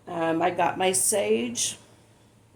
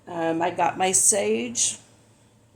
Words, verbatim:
Um, I got my sage.